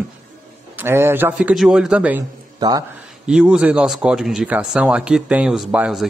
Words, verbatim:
é, já fica de olho também, tá? E use aí nosso código de indicação, aqui tem os bairros